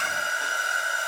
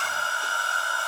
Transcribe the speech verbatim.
(no speech)